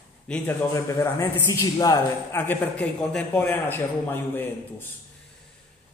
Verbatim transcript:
L'Inter dovrebbe veramente sigillare, anche perché in contemporanea c'è Roma-Juventus.